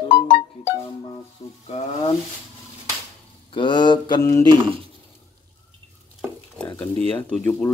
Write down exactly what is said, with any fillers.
itu kita masukkan ke kendi ya, kendi ya tujuh puluh